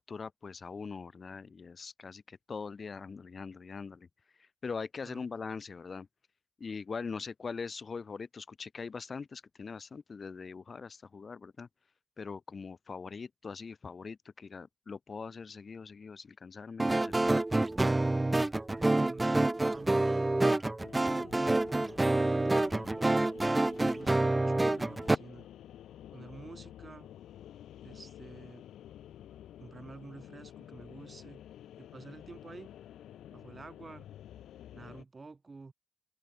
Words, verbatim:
pues a uno, ¿verdad? Y es casi que todo el día dándole, dándole, dándole. Pero hay que hacer un balance, ¿verdad? Y igual, no sé cuál es su hobby favorito. Escuché que hay bastantes, que tiene bastantes, desde dibujar hasta jugar, ¿verdad? Pero como favorito, así, favorito, que diga, lo puedo hacer seguido, seguido, sin cansarme. ¿Cuál es? Poner música, este, comprarme algún refresco que me guste y pasar el tiempo ahí, bajo el agua, nadar un poco,